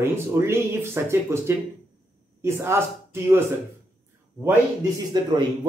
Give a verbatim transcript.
means only if such a question is asked to yourself. Why this is the drawing?